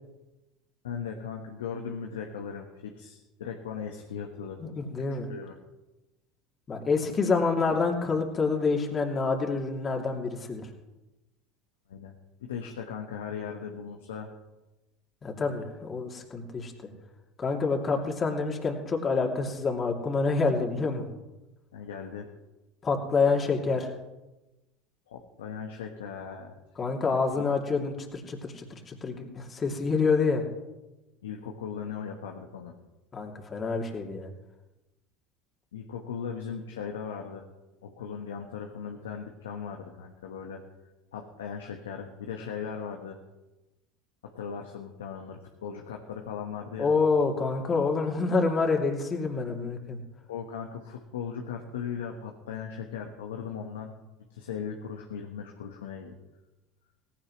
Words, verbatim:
Ben de kanka gördüm mü direkt alırım fix. Direkt bana eskiyi hatırladı. Değil mi? Bak, eski zamanlardan kalıp tadı değişmeyen nadir ürünlerden birisidir. Aynen. Bir de işte kanka her yerde bulunsa. Ya tabii o sıkıntı işte. Kanka bak, Kaprisan demişken çok alakasız ama aklıma ne geldi biliyor musun? Ne geldi? Patlayan şeker. Patlayan şeker. Kanka ağzını açıyordun, çıtır çıtır çıtır çıtır sesi geliyordu ya. İlkokulda ne yapardık onu? Kanka fena bir şeydi ya. İlkokulda bizim şeyde vardı. Okulun yan tarafında bir tane dükkan vardı kanka, böyle patlayan şeker. Bir de şeyler vardı. Hatırlarsın muhtemelen onları, futbolcu kartları falan vardı ya. Oo kanka oğlum, onların var ya, delisiydim ben Amerika'da. O kanka futbolcu kartlarıyla patlayan şeker alırdım ondan. İkisi elli kuruş mu yirmi beş kuruş mu neydi?